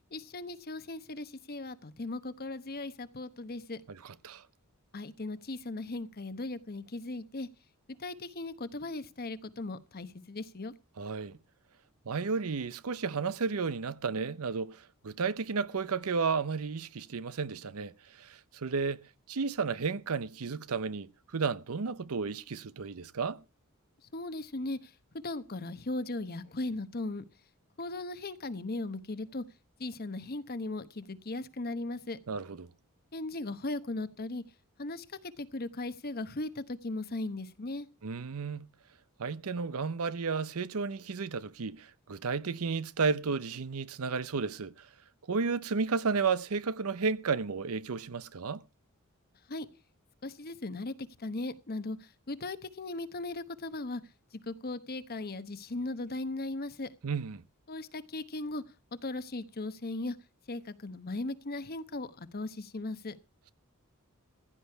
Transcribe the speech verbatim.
一緒に挑戦する姿勢はとても心強いサポートです。あ、よかった。相手の小さな変化や努力に気づいて、具体的に言葉で伝えることも大切ですよ。はい。前より少し話せるようになったね、など、具体的な声かけはあまり意識していませんでしたね。それで、小さな変化に気づくために、普段どんなことを意識するといいですか？そうですね。普段から表情や声のトーン、行動の変化に目を向けると、小さな変化にも気づきやすくなります。なるほど。返事が早くなったり、話しかけてくる回数が増えた時もサインですね。うーん。相手の頑張りや成長に気づいたとき、具体的に伝えると自信につながりそうです。こういう積み重ねは性格の変化にも影響しますか？はい。少しずつ慣れてきたね、など、具体的に認める言葉は、自己肯定感や自信の土台になります。うんうん。こうした経験後、新しい挑戦や性格の前向きな変化を後押しします。